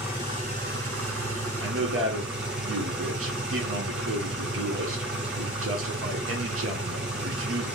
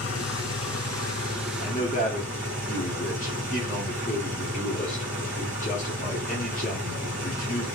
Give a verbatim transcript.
I know that of you, which, even on the code of your duelist, would justify any gentleman refusing